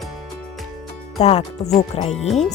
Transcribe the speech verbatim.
Так, в українській